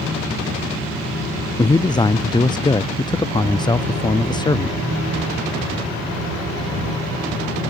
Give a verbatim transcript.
When he designed to do us good, he took upon himself the form of a servant.